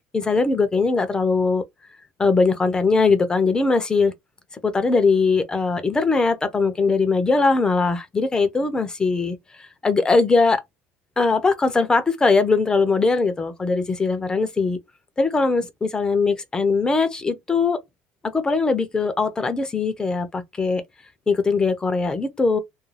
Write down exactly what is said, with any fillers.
Instagram juga kayaknya nggak terlalu, eee, banyak kontennya gitu kan, jadi masih seputarnya dari, eee, internet atau mungkin dari majalah malah. Jadi kayak itu masih agak-agak, eee, apa, konservatif kali ya, belum terlalu modern gitu loh kalau dari sisi referensi. Tapi kalau mis misalnya mix and match itu aku paling lebih ke outer aja sih, kayak pakai ngikutin gaya Korea gitu.